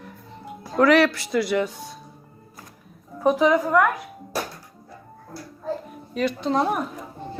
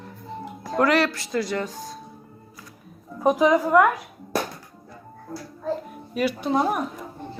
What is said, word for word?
Buraya yapıştıracağız. Fotoğrafı ver. Yırttın ama.